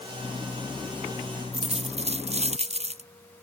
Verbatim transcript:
(no speech)